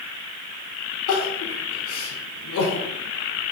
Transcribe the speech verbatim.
No.